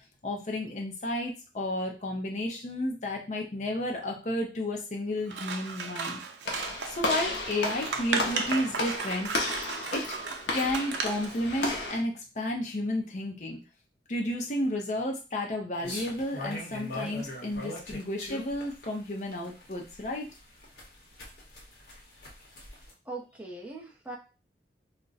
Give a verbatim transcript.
offering insights or combinations that might never occur to a single human mind. So while A I creativity is different, it can complement and expand human thinking, producing results that are S- valuable and Running in my sometimes under umbrella, take two. indistinguishable from human outputs, right? Okay, but